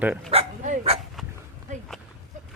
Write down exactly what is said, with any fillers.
Hey.